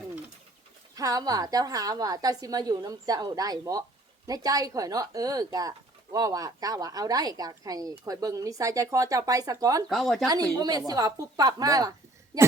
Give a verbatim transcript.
ถามว่าเจ้าถามว่าเจ้าสิมาอยู่น้ำเจ้าได้บ่ในใจข่อยเนาะเออกะว่าว่ากะว่าเอาได้กะให้ข่อยเบิ่งนิสัยใจคอเจ้าไปซะก่อนอันนี้บ่แม่นสิว่าปุ๊บปั๊บมาว่ะ